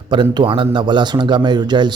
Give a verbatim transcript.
પરંતુ આણંદના વલાસણ ગામે યોજાયેલ